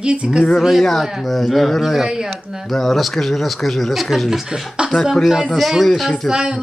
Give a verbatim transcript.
Невероятно, невероятно. Да, расскажи, расскажи, расскажи. Так приятно слышать.